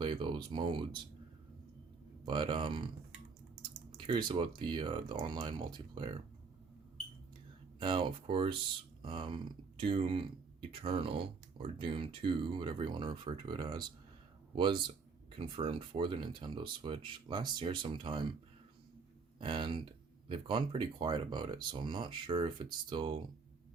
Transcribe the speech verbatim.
play those modes. But um, curious about the uh, the online multiplayer. Now, of course, um, Doom Eternal, or Doom two, whatever you want to refer to it as, was confirmed for the Nintendo Switch last year sometime, and they've gone pretty quiet about it, so I'm not sure if it's still